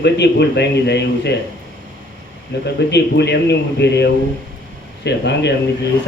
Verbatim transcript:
બધી ભૂલ ભાંગી જાય એવું છે, નકર બધી ભૂલ એમની ઊભી રહે એવું છે, ભાંગે એમની